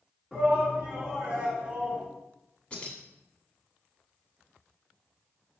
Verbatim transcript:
(no speech)